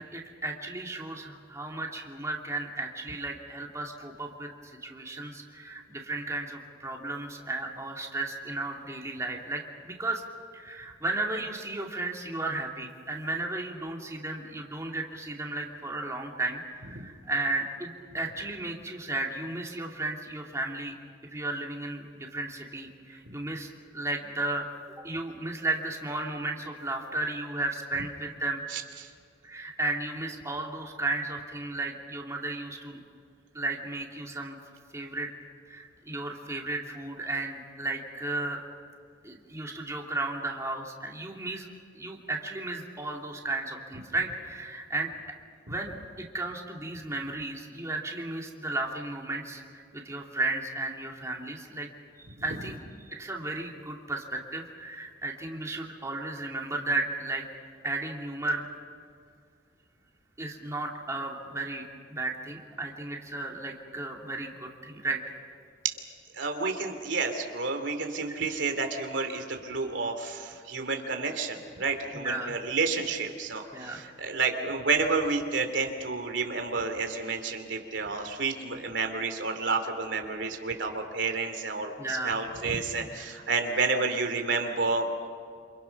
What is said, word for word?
It actually shows how much humor can actually like help us cope up with situations, different kinds of problems, uh, or stress in our daily life. Like, because whenever you see your friends you are happy, and whenever you don't see them, you don't get to see them like for a long time, and it actually makes you sad. You miss your friends, your family. If you are living in different city, you miss like the you miss like the small moments of laughter you have spent with them, and you miss all those kinds of things, like your mother used to like make you some favorite your favorite food, and like uh, used to joke around the house, and you miss you actually miss all those kinds of things, right? And uh, when it comes to these memories, you actually miss the laughing moments with your friends and your families. Like, I think it's a very good perspective. I think we should always remember that, like, adding humor is not a very bad thing. I think it's a like a very good thing, right? Uh, we can, yes, bro, we can simply say that humor is the glue of human connection, right? Human Yeah, uh, relationships. So, yeah, uh, like uh, whenever we t- tend to remember, as you mentioned, the, the uh, sweet m- memories or laughable memories with our parents or yeah, spouses, uh, and whenever you remember